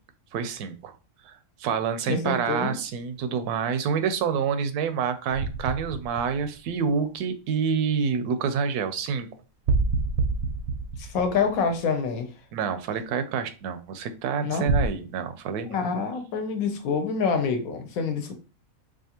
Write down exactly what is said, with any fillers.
Foi cinco. Falando sem parar, Acertou. assim, tudo mais. O Whindersson Nunes, Neymar, Car- Carlinhos Maia, Fiuk e Lucas Rangel. Cinco. Você falou Caio Castro também. Não, falei Caio Castro, não. Você que tá dizendo Não? aí. Não, falei não. Ah, pois me desculpe, meu amigo. Você me desculpe.